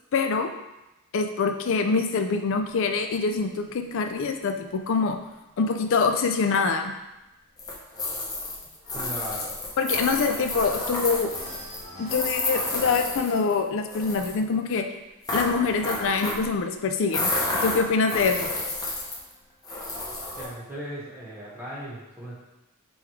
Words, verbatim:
pero es porque míster Big no quiere y yo siento que Carrie está tipo como un poquito obsesionada. Porque, no sé, tipo, tú, tú sabes cuando las personas dicen como que las mujeres atraen y los hombres persiguen. ¿Tú qué opinas de eso? Que las mujeres eh, atraen y los hombres